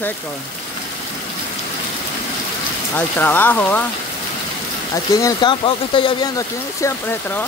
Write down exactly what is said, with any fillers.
Seco. Al trabajo, ¿va? Aquí en el campo, aunque esté lloviendo, aquí siempre se trabaja.